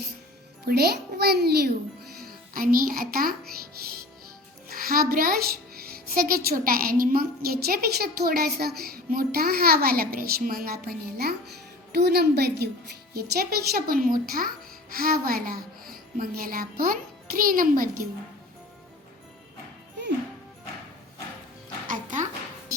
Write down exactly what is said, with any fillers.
पुढे वन लिहू. आणि आता हा ब्रश सगळ्यात छोटा आहे आणि मग याच्यापेक्षा थोडासा मोठा हा वाला ब्रश. मग आपण याला टू नंबर देऊ. याच्यापेक्षा पण मोठा हा वाला. मग याला आपण थ्री नंबर देऊ. आता